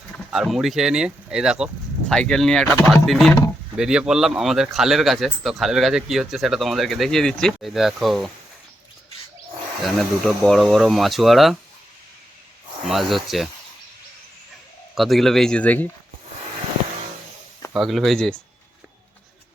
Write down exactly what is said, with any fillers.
আর মুড়ি খেয়ে নিয়ে এই দেখো সাইকেল নিয়ে একটা বালতি নিয়ে বেরিয়ে পড়লাম আমাদের খালের কাছে। তো খালের কাছে কি হচ্ছে সেটা তোমাদেরকে দেখিয়ে দিচ্ছি। এই দেখো এখানে দুটো বড় বড় মাছুয়ারা মাছ ধরছে। কত কিলো পেয়েছিস দেখি? ক কিলো পেয়েছিস?